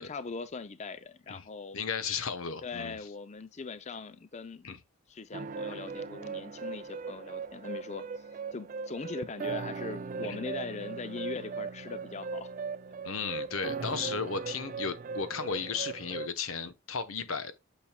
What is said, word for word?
差不多算一代人，然后应该是差不多。对、嗯、我们基本上跟之前朋友聊天，或者年轻的一些朋友聊天，他们说，就总体的感觉还是我们那代人在音乐这块吃的比较好。嗯，对，当时我听有我看过一个视频，有一个前 top 一百